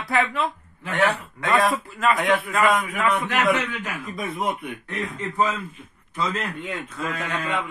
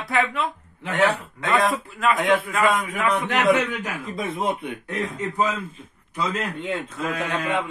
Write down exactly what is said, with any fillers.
Na pewno? Na a ja, a ja, sto, na sto, a ja słyszałem, na, że na, na, na, na, na, na, na, na, na, na, na, na, złoty. I, I powiem tobie, nie, to e, naprawdę.